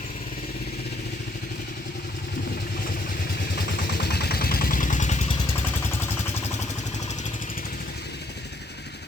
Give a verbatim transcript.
(no speech)